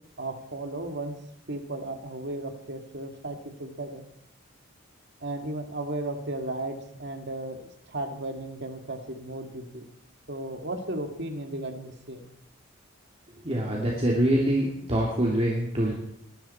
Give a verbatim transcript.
uh, follow once people are aware of their society together and even aware of their rights and uh, start valuing democracy more deeply. So, what's your opinion regarding the same? Yeah, that's a really thoughtful way to